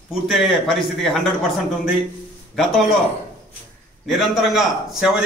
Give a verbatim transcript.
పూర్తయ్యే పరిస్థితి hundred percent ఉంది. గతంలో నిరంతరంగా సేవ